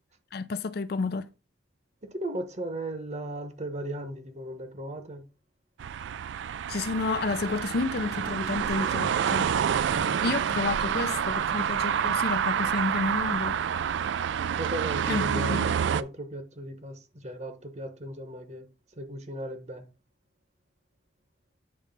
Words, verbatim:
È il passato di pomodoro. E tipo mozzarella, altre varianti, tipo non le hai provate? Ci sono, allora, se guardi su internet ti trovi tante ricette. Io ho provato questa perché mi piace così, la fa così anche mia madre. Cosa Più consigli l'altro, l'altro piatto di pasta, cioè l'altro piatto insomma che sai cucinare bene?